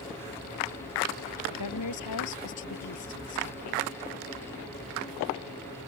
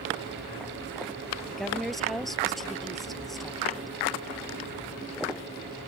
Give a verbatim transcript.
The governor's house was to the east of the stop.